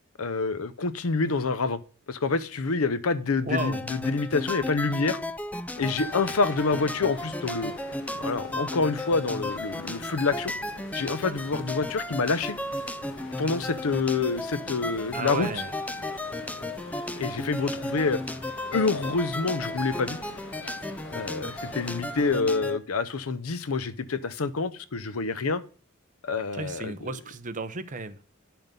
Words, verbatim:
Heu, continuer dans un ravin. Parce qu'en fait, si tu veux, il y avait pas de déli Waouh! de délimitation, il y avait pas de lumière et j'ai un phare de ma voiture en plus dans le voilà, encore une fois dans le le le feu de l'action, j'ai un phare de voir de voiture qui m'a lâché pendant cette, heu, cette, heu, la Ah route ouais. et j'ai failli me retrouver, heu heureusement que je roulais pas vite. Heu, c'était limité, heu, à soixante-dix, moi j'étais peut-être à cinquante parce que je voyais rien. C'est vrai que c'est une Heu grosse prise de danger quand même.